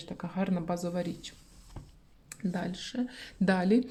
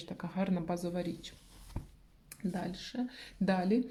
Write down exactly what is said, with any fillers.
Така гарна базова річ. Далі, далі